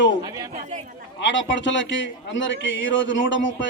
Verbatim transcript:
ఆడపడుచులకి అందరికి ఈరోజు నూట ముప్పై